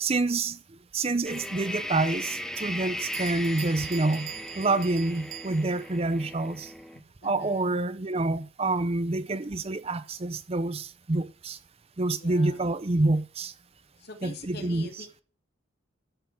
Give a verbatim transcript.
since since it's digitized, students can just you know log in with their credentials, uh, or you know um, they can easily access those books, those Yeah. digital ebooks So that they can basically, use.